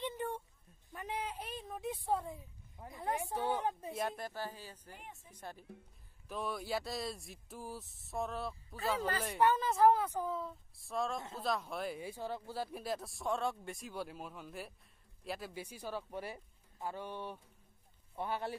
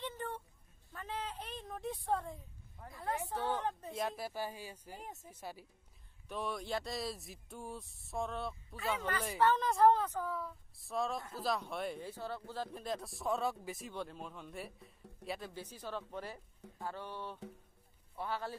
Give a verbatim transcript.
কিন্তু মানে এই নদীৰ চৰে তো ইয়াতে এটা হে আছে ফিচাৰী তো ইয়াতে জিতু সৰক পূজা হলে সৰক পূজা হয় এই সৰক পূজাত কিন্তু এটা সৰক বেছি পৰে মোৰ সন্ধে ইয়াতে বেছি সৰক পৰে আৰু অহাকালি